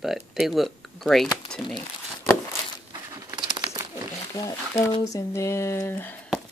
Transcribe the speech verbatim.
but they look gray to me. So I got those, and then